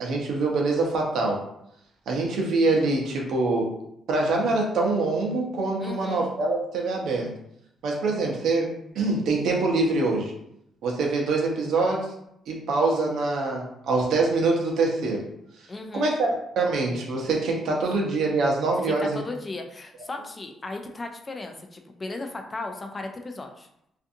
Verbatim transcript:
A gente viu Beleza Fatal. A gente via ali, tipo, pra já não era tão longo quanto uma Uhum. novela de T V aberta. Mas, por exemplo, você tem tempo livre hoje. Você vê dois episódios e pausa na, aos dez minutos do terceiro. Como é Uhum. que era antigamente? Você tinha que estar todo dia ali às Você nove tinha que estar horas. todo dia. Só que, aí que tá a diferença. Tipo, Beleza Fatal são quarenta episódios.